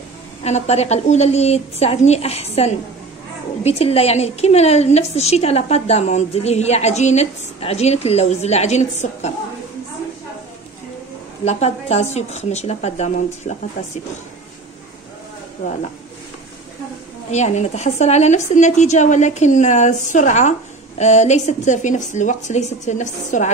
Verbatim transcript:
انا الطريقه الاولى اللي تساعدني احسن البيتيلا، يعني كيما نفس الشيء تاع لاباط داموند اللي هي عجينه عجينه اللوز ولا عجينه السكر. لاباط تاع سكر ماشي لاباط داموند، لاباط تاع سكر. فوالا يعني نتحصل على نفس النتيجه، ولكن السرعه ليست في نفس الوقت، ليست نفس السرعه.